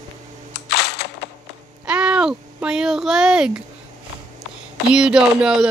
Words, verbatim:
Ow, my leg. You don't know the